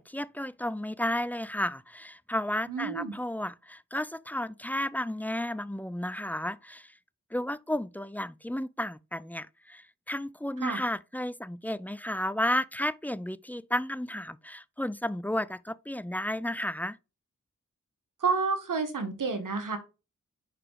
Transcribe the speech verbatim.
เทียบโดยตรงไม่ได้เลยค่ะ เพราะว่าอืแต่ละโพมลอะก็สะท้อนแค่บางแง่บางมุมนะคะ หรือว่ากลุ่มตัวอย่างที่มันต่างกันเนี่ยทางคุณค่ะ นะคะเคยสังเกตไหมคะว่าแค่เปลี่ยนวิธีตั้งคำถามผลสำรวจอะก็เปลี่ยนได้นะคะ ก็เคยสังเกตนะคะ